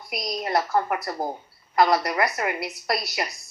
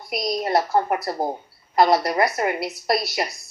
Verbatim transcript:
feel là comfortable hoặc là the restaurant is spacious.